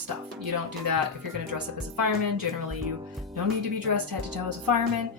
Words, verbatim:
stuff. You don't do that if you're going to dress up as a fireman. Generally, you don't need to be dressed head to toe as a fireman.